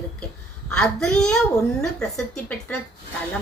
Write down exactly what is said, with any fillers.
இருக்கு. அதுல ஒண்ணு பிரசித்தி பெற்ற தலம்